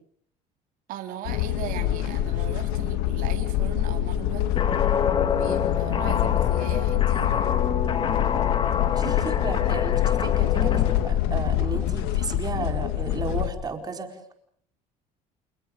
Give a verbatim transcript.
اه اللي هو ايه ده، يعني انا لو رحت ل- لاي فرن او مخبز بيبقى عايزه بكتيريا هيديني. مش الفكرة آه، مش الفكرة فكرة آه، ان انت تحسبيها ل- لو رحت او كذا.